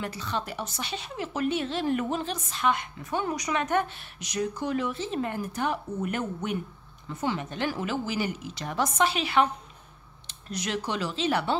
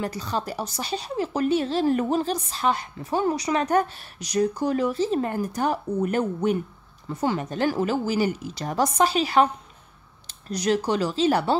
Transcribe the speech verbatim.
الخاطئه او الصحيحه ويقول لي غير نلون غير الصحاح. مفهوم واش معناتها جو كولوري؟ معناتها ألون. مفهوم؟ مثلا ألون الإجابة الصحيحة. جو كولوري لا